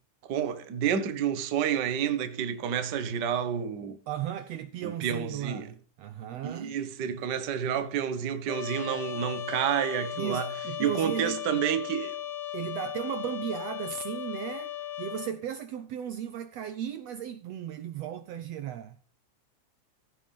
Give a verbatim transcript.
Com dentro de um sonho ainda, que ele começa a girar o Aham, aquele o peãozinho lá. peãozinho. Aham. Isso, ele começa a girar o peãozinho, o peãozinho não, não cai, aquilo Isso. lá. O E o peãozinho, contexto ele, também que. ele dá até uma bambeada assim, né? E aí você pensa que o peãozinho vai cair, mas aí, bum, ele volta a girar.